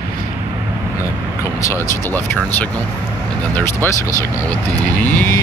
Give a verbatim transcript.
And that coincides with the left turn signal. And then there's the bicycle signal with the